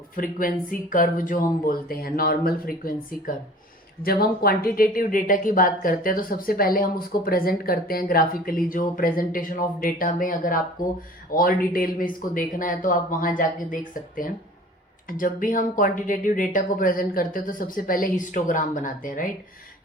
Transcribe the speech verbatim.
Frequency curve जो हम बोलते हैं, नॉर्मल फ्रीक्वेंसी कर्व। जब हम क्वांटिटेटिव डेटा की बात करते हैं तो सबसे पहले हम उसको प्रेजेंट करते हैं ग्राफिकली। जो प्रेजेंटेशन ऑफ डेटा में अगर आपको और डिटेल में इसको देखना है तो आप वहाँ जाके देख सकते हैं। जब भी हम क्वांटिटेटिव डेटा को प्रेजेंट करते हैं तो सबसे पहले हिस्टोग्राम बनाते हैं, राइट।